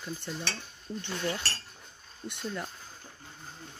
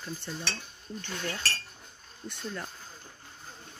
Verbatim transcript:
comme celle-là, ou du vert, ou cela.